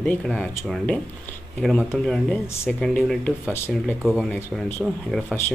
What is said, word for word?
ఇక్కడ చూడండి ఇక్కడ మొత్తం చూడండి సెకండ్ యూనిట్ ఫస్ట్ యూనిట్లో ఎక్కువగా ఉన్న ఎక్స్పెరిమెంట్స్ ఇక్కడ ఫస్ట్